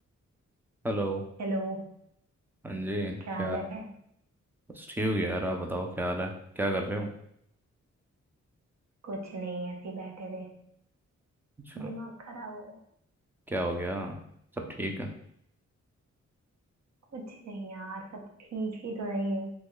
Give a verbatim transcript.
Hello. Hello. हाँ जी। क्या क्या? हाल है? बस ठीक हो यार, आप बताओ क्या हाल है, क्या कर रहे हो? कुछ नहीं, ऐसे ही बैठे थे। अच्छा। दिमाग खराब हो रहा है। क्या हो गया? सब ठीक है? कुछ नहीं यार, सब ठीक ही तो नहीं है।